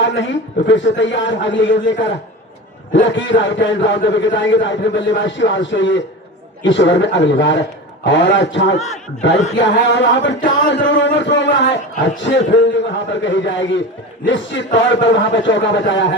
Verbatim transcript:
नहीं तो फिर से तैयार अगली गेंद लेकर lucky right hand round the wicket आएंगे। राइट में बल्लेबाज शिवांश चाहिए इस ओवर में अगली बार और अच्छा ड्राइव किया है और वहां पर चार रन ओवर हुआ है। अच्छी फील्डिंग वहां पर कही जाएगी, निश्चित तौर पर वहां पर चौका बचाया है।